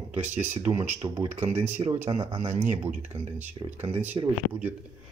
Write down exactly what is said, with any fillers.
То есть, если думать, что будет конденсировать, она, она не будет конденсировать. Конденсировать будет